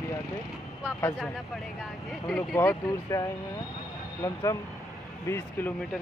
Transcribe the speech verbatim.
वापस जाना पड़ेगा आगे। हम लोग बहुत दूर से आए हुए हैं, लमसम बीस किलोमीटर